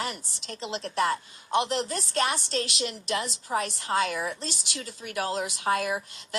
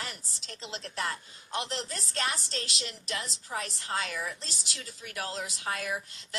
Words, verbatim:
Take a look at that. Although this gas station does price higher, at least two to three dollars higher than